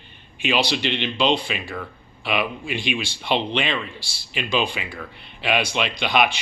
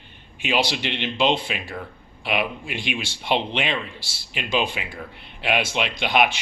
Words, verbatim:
He also did it in Bowfinger, uh, and he was hilarious in Bowfinger as like the hot